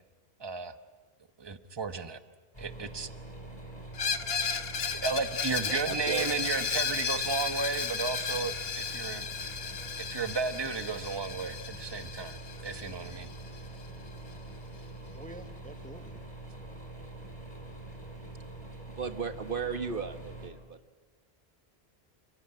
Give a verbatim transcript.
uh, fortunate. It, it's like your good name and your integrity goes a long way, but also if, if you're a, if you're a bad dude, it goes a long way at the same time. If you know what I mean. Oh yeah, absolutely. Bud, where where are you uh, located?